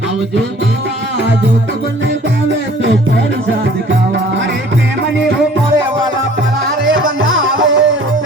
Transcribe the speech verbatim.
આવજો જો તમને ભાવે તો પ્રસાદ ખાવા.